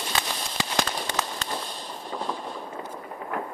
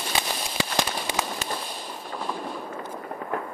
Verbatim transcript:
(no speech)